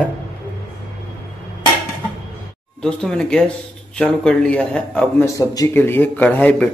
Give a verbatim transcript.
दोस्तों मैंने गैस चालू कर लिया है। अब मैं सब्जी के लिए कढ़ाई